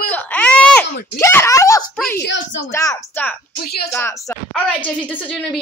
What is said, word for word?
Hey! Kid, I will spray you! Stop, stop. We killed stop, stop. Alright, Jesse, this is gonna be